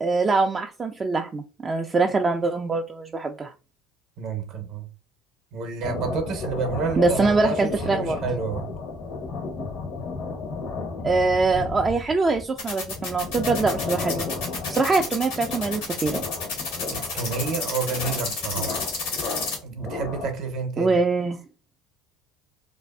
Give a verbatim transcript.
آه، لا هم احسن في اللحمه. أنا الفراخ اللي عندهم برضو مش بحبها. ممكن اه. والبطاطس اللي بيعملوها اللي بس انا امبارح بتبقى اكلت سخنة فراخ مش برضو. حلوة برضه. اه آه، هي حلوه هي سخنه، بس لكن لو بتبرد لا مش هتبقى حلوه. بصراحه التوميه بتاعتهم هي الخطيره. التومية اه جميلة بصراحة. بتحبي تاكلي فين تاني؟ و